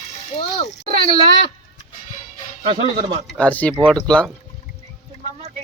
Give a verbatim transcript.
அரிசி போட்டுக்கலாம்.